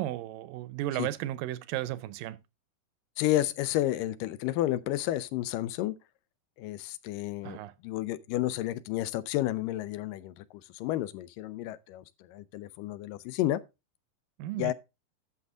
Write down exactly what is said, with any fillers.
O o digo, la verdad es Sí. que nunca había escuchado esa función. Sí, es es el tel el teléfono de la empresa es un Samsung, este, Ajá. digo, yo yo no sabía que tenía esta opción, a mí me la dieron ahí en recursos humanos, me dijeron: "Mira, te vamos a entregar el teléfono de la oficina", Mm. ya